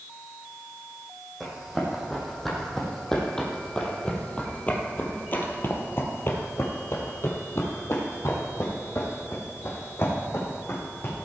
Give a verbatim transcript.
(no speech)